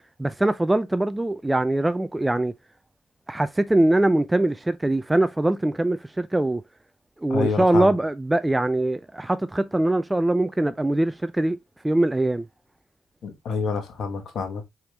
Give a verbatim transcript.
بس انا فضلت برضو يعني رغم ك- يعني حسيت ان انا منتمي للشركه دي، فانا فضلت مكمل في الشركه و... وان ايوه انا شاء الله فاهم. ب... ب... يعني حاطط خطه ان انا ان شاء الله ممكن ابقى مدير الشركه دي في يوم من الايام. ايوه انا فاهمك فاهمك.